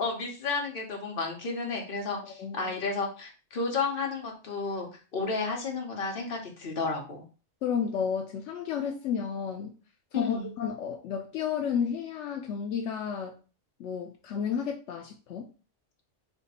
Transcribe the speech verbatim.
어 미스하는 게 너무 많기는 해. 그래서 어. '아 이래서 교정하는 것도 오래 하시는구나.' 생각이 들더라고. 그럼 너 지금 삼 개월 했으면 적어도 음. 한 어 몇 개월은 해야 경기가 뭐 가능하겠다 싶어?